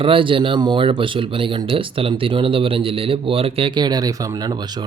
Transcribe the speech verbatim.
നടരാജന മോഴ പശു വിൽപ്പനയ്ക്കുണ്ട്. സ്ഥലം തിരുവനന്തപുരം ജില്ലയിൽ പൂവാറ കെ കെ ഡയറി ഫാമിലാണ് പശു